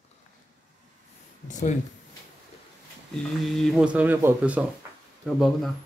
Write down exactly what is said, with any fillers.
Isso aí. E mostrar minha foto, pessoal. Tem a bola lá.